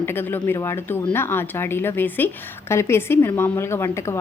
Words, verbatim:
వంటగదిలో మీరు వాడుతూ ఉన్న ఆ జాడీలో వేసి కలిపేసి మీరు మామూలుగా వంటకు